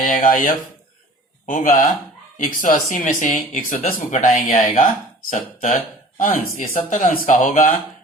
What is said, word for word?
आएगा एफ होगा एक सौ अस्सी में से एक सौ दस को घटाएंगे आएगा सत्तर अंश। ये सत्तर अंश का होगा